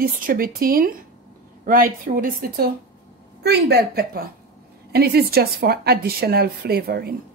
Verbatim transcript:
distributing right through this little green bell pepper. And it is just for additional flavoring.